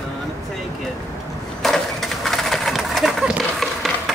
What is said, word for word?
Gonna take it.